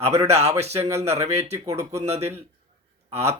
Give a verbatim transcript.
അവരുടെ ആവശ്യങ്ങൾ നിറവേറ്റി കൊടുക്കുന്നതിൽ